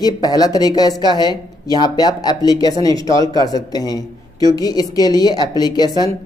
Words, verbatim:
ये पहला तरीका इसका है, यहाँ पे आप एप्लीकेशन इंस्टॉल कर सकते हैं, क्योंकि इसके लिए एप्लीकेशन